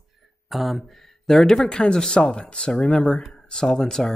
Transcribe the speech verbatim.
Um, there are different kinds of solvents. So remember, solvents are